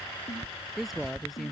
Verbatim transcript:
Mhm. Das war das, ja.